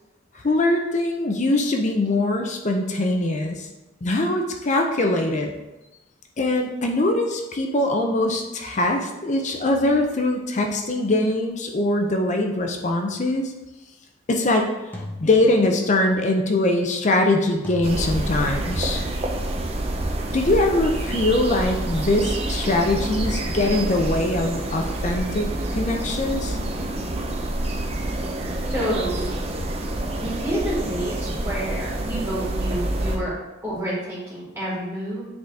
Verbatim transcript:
Flirting used to be more spontaneous. Now it's calculated. And I notice people almost test each other through texting games or delayed responses. It's like dating has turned into a strategy game sometimes. Do you ever feel like these strategies get in the way of authentic connections? Totally. And in the days where we both knew we were overthinking every move,